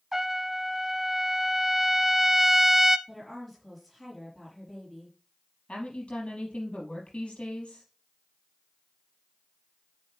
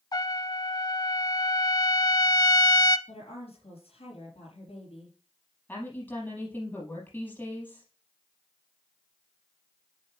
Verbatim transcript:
but her arms closed tighter about her baby. Haven't you done anything but work these days?